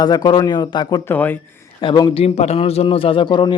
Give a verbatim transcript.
যা যা করণীয় তা করতে হয় এবং ডিম পাঠানোর জন্য যা যা করণীয়